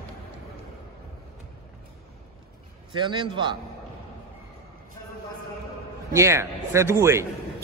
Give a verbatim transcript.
Це один-два. Ні, це другий.